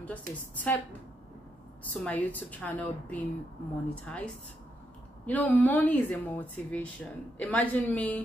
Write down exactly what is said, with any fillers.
just a step to my YouTube channel being monetized. You know, money is a motivation. Imagine me